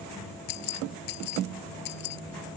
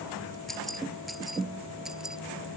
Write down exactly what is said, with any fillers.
(no speech)